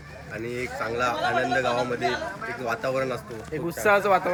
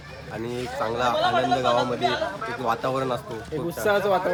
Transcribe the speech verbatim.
आणि एक चांगला आनंद गावामध्ये एक वातावरण असतो, एक उत्साहाचं वातावरण